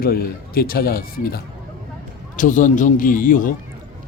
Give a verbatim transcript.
를 되찾았습니다. 조선 중기 이후